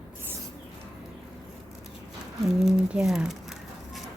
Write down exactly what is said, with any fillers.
Injak